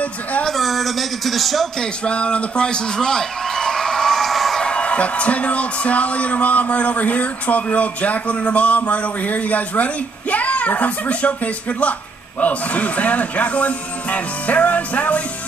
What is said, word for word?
ever to make it to the showcase round on The Price is Right. Got ten-year-old Sally and her mom right over here. twelve-year-old Jacqueline and her mom right over here. You guys ready? Yeah! Here comes the first showcase. Good luck. Well, Suzanne and Jacqueline and Sarah and Sally.